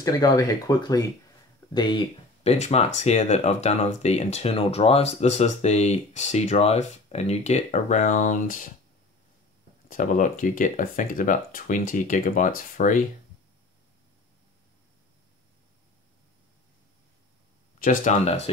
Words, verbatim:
I'm going to go over here quickly the benchmarks here that I've done of the internal drives. This is the C drive, and you get around, let's have a look, you get, I think it's about twenty gigabytes free. Just under. So